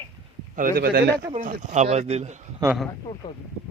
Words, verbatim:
आता ते त्यांनी आवाज दिला. हां हां